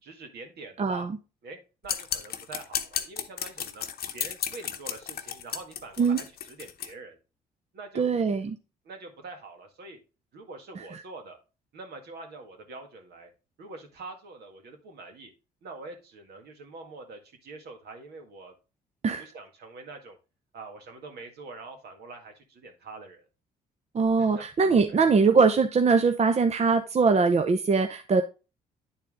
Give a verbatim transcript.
指指点点的话，哎、嗯，那就可能不太好了，因为相当于什么呢？别人为你做了事情，然后你反过来还去指点别人，嗯、那就对，那就不太好了。所以如果是我做的，那么就按照我的标准来；如果是他做的，我觉得不满意，那我也只能就是默默的去接受他，因为我不想成为那种啊我什么都没做，然后反过来还去指点他的人。哦，那你那你如果是真的是发现他做了有一些的